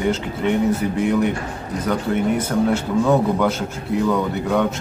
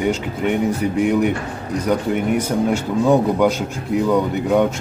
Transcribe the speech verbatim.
Teški treninzi bili i zato i nisam nešto mnogo baš očekivao od igrača.